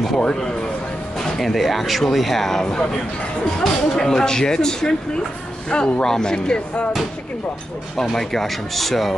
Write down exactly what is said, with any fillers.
board, and they actually have oh, okay. legit um, shrimp, please. Uh, ramen. Chicken, uh, the chicken broth, please. Oh my gosh, I'm so